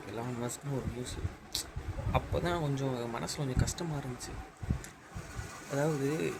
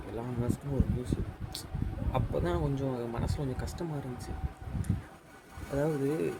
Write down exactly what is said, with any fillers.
எல்லாம் மாஸ்க்குன்னு ஒரு நியூஸு. அப்போ தான் கொஞ்சம் மனசில் கொஞ்சம் கஷ்டமாக இருந்துச்சு. அதாவது